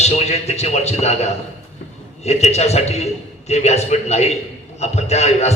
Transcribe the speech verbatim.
शिवजयंतीची वरची जागा हे त्याच्यासाठी ते व्यासपीठ नाही. आपण त्या व्यास